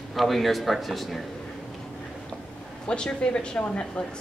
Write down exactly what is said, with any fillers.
Probably Nurse Practitioner. What's your favorite show on Netflix?